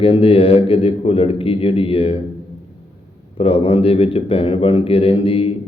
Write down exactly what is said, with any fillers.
ਕਹਿੰਦੇ ਹੈ ਕਿ ਦੇਖੋ ਲੜਕੀ ਜਿਹੜੀ ਹੈ ਭਰਾਵਾਂ ਦੇ ਵਿੱਚ ਭੈਣ ਬਣ ਕੇ ਰਹਿੰਦੀ